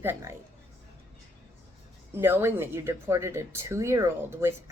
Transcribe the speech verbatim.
at night, knowing that you deported a two-year-old with